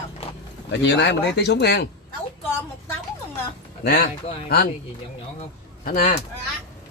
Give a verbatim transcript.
Rồi chiều nay mình đi tí súng nha. Nấu cơm một tống không nè. Nè, Thanh. Có ai cái gì nhọn nhọn không? Thanh à.